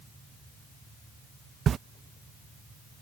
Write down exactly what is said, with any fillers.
(no speech)